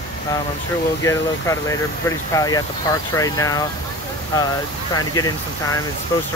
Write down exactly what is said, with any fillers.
Um, I'm sure we'll get a little crowded later. Everybody's probably at the parks right now, uh, trying to get in some time. It's supposed to